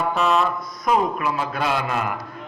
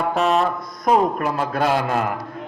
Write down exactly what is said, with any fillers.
سوکړه ګرانه